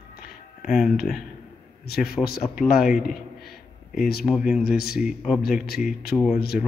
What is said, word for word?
and the force applied is moving this object towards the